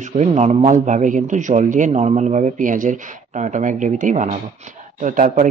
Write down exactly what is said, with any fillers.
Use করে নর্মালভাবে কিন্তু জল দিয়ে নর্মালভাবে পেঁয়াজের টমেটো গ্রেভিতেই বানাবো। তো তারপরে